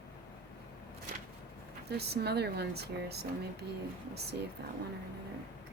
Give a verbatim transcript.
There's some other ones here, so maybe we'll see if that one or another.